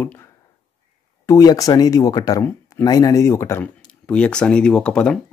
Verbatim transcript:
Two X అనేది ఒక term, nine అనేది ఒక టర్మ్. టూ ఎక్స్ అనేది ఒక పదం,